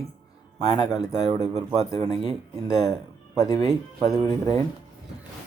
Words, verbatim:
மயனகாளி தாயோட விருப்பத்தை வணங்கி இந்த பதிவை பதிவிடுகிறேன்.